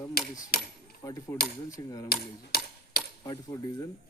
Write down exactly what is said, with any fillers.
That is forty-four division, Singaram village. forty-four division.